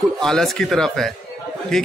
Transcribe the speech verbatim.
आलस की तरफ है। ठीक